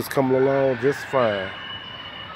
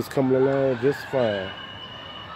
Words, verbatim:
It's coming along just fine.